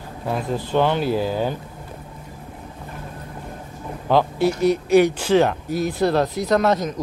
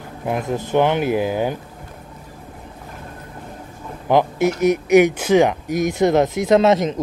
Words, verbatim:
刚是双连，好，一一一次啊，一次的西车慢行。